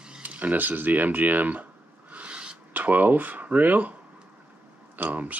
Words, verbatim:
and this is the M G M twelve rail. Um,